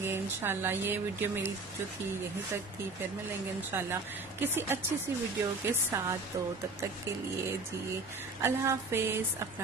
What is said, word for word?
ये इंशाल्लाह ये वीडियो मेरी जो थी यहीं तक थी, फिर मिलेंगे इंशाल्लाह किसी अच्छी सी वीडियो के साथ। तो तब तक के लिए जी अल्लाह हाफिज। अपना